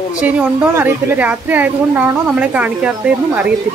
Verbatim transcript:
പക്ഷെ ഇനി ഉണ്ടോയെന്ന് അറിയത്തില്ല. രാത്രി ആയതുകൊണ്ടാണോ നമ്മളെ കാണിക്കാത്തതെന്നും അറിയത്തില്ല.